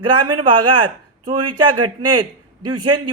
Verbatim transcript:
ग्रामीण भागात चोरीच्या घटनेत दिवसेंदिवस